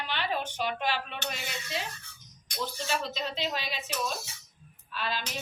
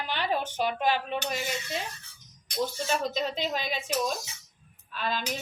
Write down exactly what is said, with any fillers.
আমার ওর শর্টও আপলোড হয়ে গেছে, পোস্তটা হতে হতেই হয়ে গেছে ওর। আর আমি